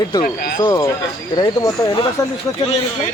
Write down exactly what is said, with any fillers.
రైతు సో రైతు మొత్తం ఎన్ని బస్తాలు తీసుకొచ్చారు?